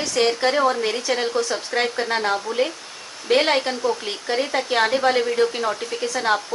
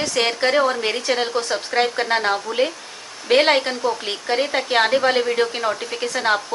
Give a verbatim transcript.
Share करें और मेरे चैनल को सब्सक्राइब करना ना भूलें। बेल आइकन को क्लिक करें ताकि आने वाले वीडियो की नोटिफिकेशन आपको